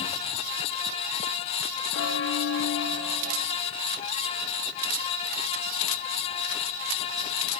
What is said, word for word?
(no speech)